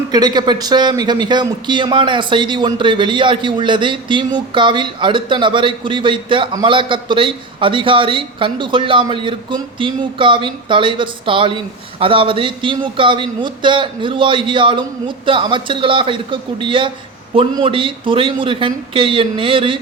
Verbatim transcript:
கிடைக்கப்பெற்ற மிக மிக முக்கியமான செய்தி ஒன்று வெளியாகி உள்ளது. திமுகவில் அடுத்த நபரை குறிவைத்த அமலாக்கத்துறை அதிகாரி கண்டுகொள்ளாமல் இருக்கும் திமுகவின் தலைவர் ஸ்டாலின். அதாவது திமுகவின் மூத்த நிர்வாகியாலும் மூத்த அமைச்சர்களாக இருக்கக்கூடிய பொன்முடி, துரைமுருகன், கே என் நேரு